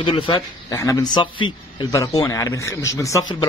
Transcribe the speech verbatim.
الفيديو اللي فات احنا بنصفي البلكونه، يعني بنخ... مش بنصفي البلكونه